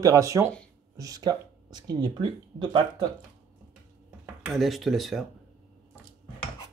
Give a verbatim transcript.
opération jusqu'à ce qu'il n'y ait plus de pâte. Allez, je te laisse faire.